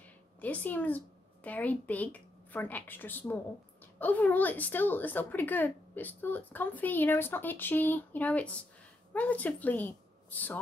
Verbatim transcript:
This seems very big for an extra small. Overall, it's still it's still pretty good. It's still it's comfy, you know, it's not itchy, you know, it's relatively soft.